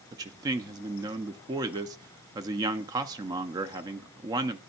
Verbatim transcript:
Such a thing has been known before this as a young costermonger having one of